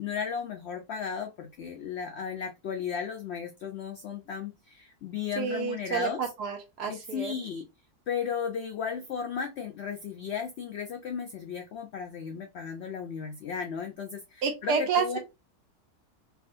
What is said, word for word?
no era lo mejor pagado, porque la en la actualidad los maestros no son tan bien Sí, suele remunerados. pasar, Eh, así es. sí, pero de igual forma ten recibía este ingreso que me servía como para seguirme pagando la universidad, ¿no? Entonces, ¿Y creo qué que tuve clase?